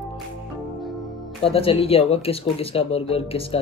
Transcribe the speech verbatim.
पता चली गया होगा किसको किसका बर्गर किसका